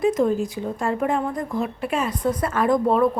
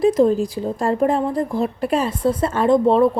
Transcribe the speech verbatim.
তৈরি ছিল। তারপরে আমাদের ঘরটাকে আস্তে আস্তে আরও বড়